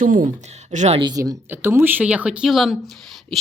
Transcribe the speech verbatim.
Чому жалюзі? Тому що я хотіла,